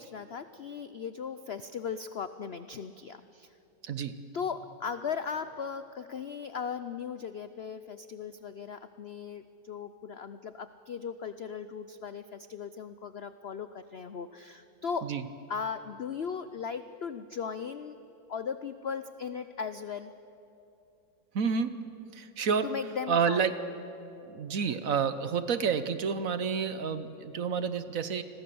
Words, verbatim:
पूछना था कि ये जो फेस्टिवल्स को आपने मेंशन किया, जी। तो अगर आप अ, क कहीं अ, न्यू जगह पे फेस्टिवल्स वगैरह अपने जो पूरा मतलब आपके जो कल्चरल रूट्स वाले फेस्टिवल्स हैं, उनको अगर आप फ़ॉलो कर रहे हो, तो जी। अ, do you like to join other peoples in it as well hmm, hmm. Sure to make them a, a, like follow? जी अ, होता क्या है कि जो हमारे अ, जो हमारा जैस जैसे